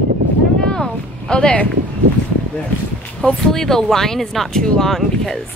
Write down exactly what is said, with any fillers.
I don't know. Oh, there. There. Hopefully the line is not too long because